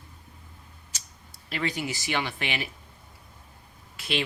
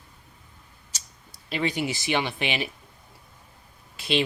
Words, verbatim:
everything you see on the fan came